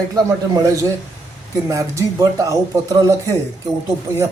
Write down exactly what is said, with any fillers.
એટલા માટે મળે છે કે નાગજી ભટ્ટ આવો પત્ર લખે કે હું તો અહીંયા